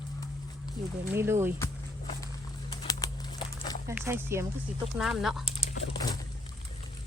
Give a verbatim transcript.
อยู่แบบนี้เลยถ้าใส่เสียมก็สีตกน้ำเนาะ